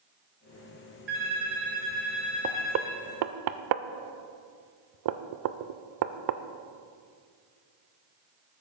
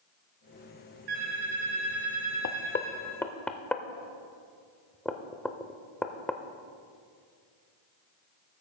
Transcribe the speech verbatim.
(no speech)